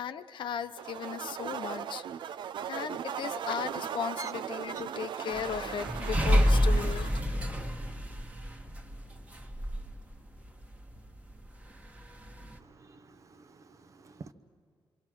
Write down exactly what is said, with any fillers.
And it has given us so much. And it is our responsibility to take care of it before it's too late.